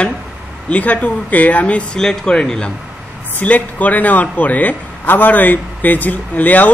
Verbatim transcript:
লেখাটুকুকে আমি সিলেক্ট করে নিলাম। সিলেক্ট করে নেওয়ার পরে আবার ওই পেজ লেআউট